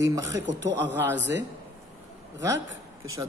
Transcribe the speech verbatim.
יימחק אותו הרע הזה רק כשהדבר